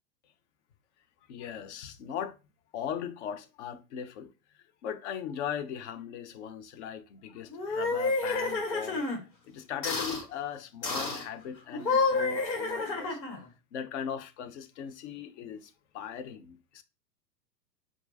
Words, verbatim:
Yes, not all records are playful, but I enjoy the harmless ones like Biggest Rubber Band Ball. It started with a small habit and it grew over years. That kind of consistency is inspiring.